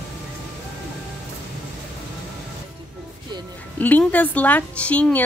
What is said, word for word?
Lindas latinhas.